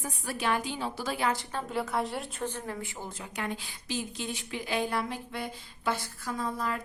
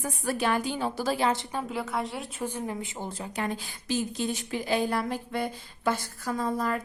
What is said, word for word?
size geldiği noktada gerçekten blokajları çözülmemiş olacak. Yani bir giriş, bir eğlenmek ve başka kanallarda